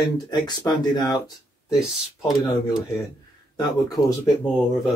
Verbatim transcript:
and expanding out this polynomial here, that would cause a bit more of a